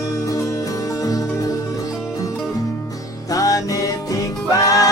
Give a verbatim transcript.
Tane tik ba